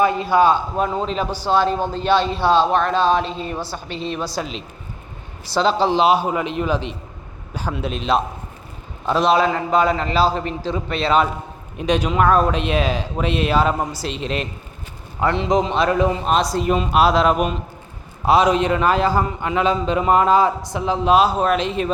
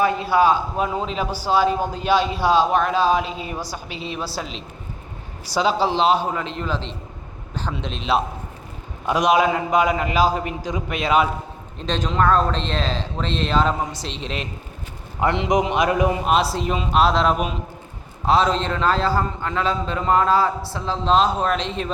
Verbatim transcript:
ونور الأبصار وضيائها وعلى آله وصحبه وسلم. صدق الله العلي العظيم. الحمد لله. அருளாளன் அன்பாளன் அல்லாஹுவின் திருப்பெயரால் இந்த ஜும்ஆவுடைய உரையை ஆரம்பம் செய்கிறேன். அன்பும் அருளும் ஆசியும் ஆதரவும் ஆருயிர் நாயகம் அன்னலம் பெருமானார் ஸல்லல்லாஹு அலைஹி